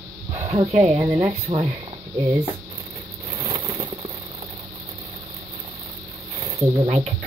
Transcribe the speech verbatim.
Okay, and the next one is, do you like